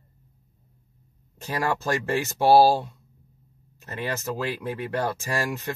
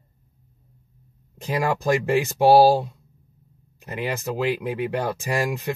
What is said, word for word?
cannot play baseball, and he has to wait maybe about ten,